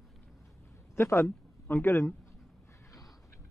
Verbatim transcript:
Stéphane, engueulen.